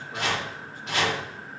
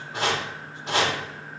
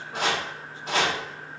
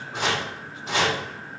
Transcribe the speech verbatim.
(no speech)